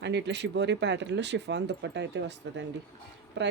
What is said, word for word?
And ఇట్లా shibori ప్యాటర్న్లో chiffon dupatta అయితే వస్తుందండి.